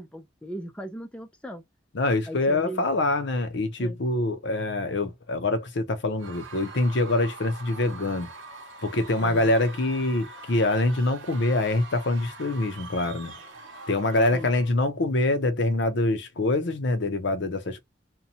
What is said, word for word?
pão com queijo, quase não tem opção. Não, isso que Aí eu você ia vê. falar, né? E É, tipo, é, eu, agora que você tá falando, eu entendi agora a diferença de vegano. Porque tem uma galera que, que além de não comer, aí a gente tá falando de extremismo, claro, né? Tem uma galera que sim. além de não comer determinadas coisas, né, derivadas dessas